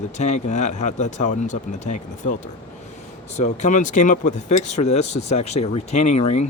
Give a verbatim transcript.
the tank, and that that's how it ends up in the tank and the filter. So Cummins came up with a fix for this. It's actually a retaining ring